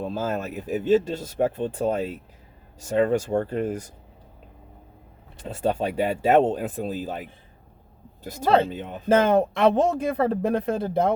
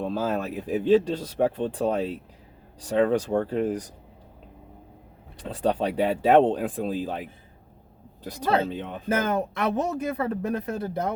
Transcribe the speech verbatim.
mind, like if, if you're disrespectful to like service workers and stuff like that, that will instantly like just turn right. me off. Now, like, I will give her the benefit of the doubt